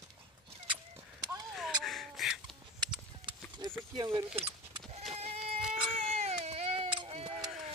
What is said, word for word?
Pergi yang baru tu.